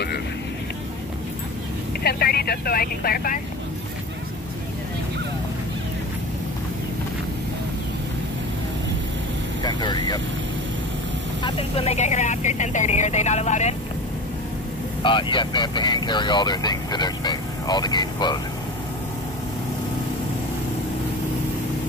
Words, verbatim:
ten thirty, just so I can clarify. ten thirty, yep. Happens when they get here after ten thirty, are they not allowed in? Uh, yes, they have to hand carry all their things to their space. All the gates closed.